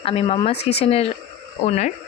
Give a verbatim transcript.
আমি মাম্মাস কিচেনের ওনার।